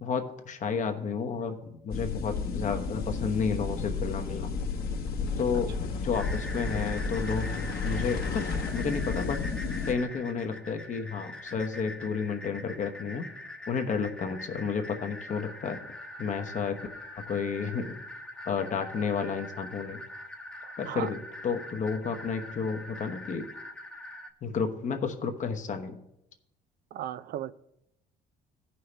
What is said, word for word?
बहुत शाई आदमी हूँ और मुझे बहुत ज़्यादा पसंद नहीं है लोगों से घुलना मिलना। तो अच्छा। जो ऑफिस में है तो लोग मुझे मतलब मुझे नहीं पता, बट कहीं ना कहीं उन्हें लगता है कि हाँ सर से दूरी मेंटेन करके रखनी है। उन्हें डर लगता है मुझसे, और मुझे पता नहीं क्यों लगता है। मैं ऐसा इतना कोई अ, डांटने वाला इंसान हूँ नहीं, पर फिर हाँ। भी तो लोगों का अपना एक जो होता है ना कि ग्रुप, मैं उस ग्रुप का हिस्सा नहीं हूँ। हाँ समझ